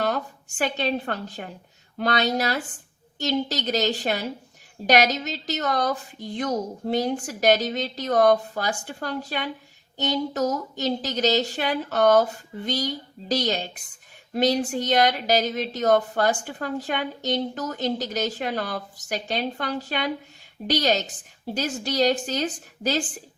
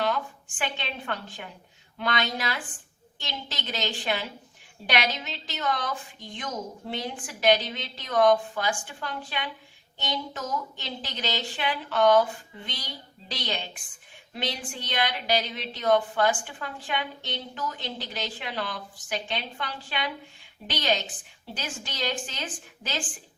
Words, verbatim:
of second function minus integration derivative of u means derivative of first function into integration of v dx means here derivative of first function into integration of second function dx. This dx is this